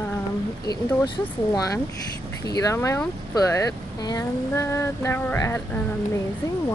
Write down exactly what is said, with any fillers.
Um, eating delicious lunch, peed on my own foot, and uh, now we're at an amazing